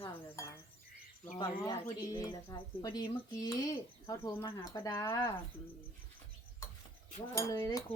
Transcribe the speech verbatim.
ข้าวนะคะมาฟังญาติเลยนะคะพอดีเมื่อกี้เขาโทรมาหาป้าดาก็เลยได้คุย